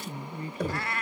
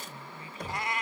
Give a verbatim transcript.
repeat it.